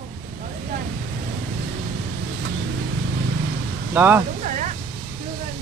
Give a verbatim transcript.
Đó.